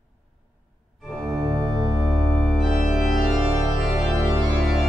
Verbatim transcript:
(no speech)